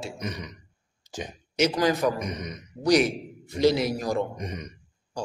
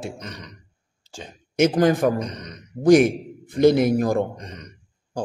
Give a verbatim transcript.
e kuma in faamu buye filɛ nin ye ɲɔrɔ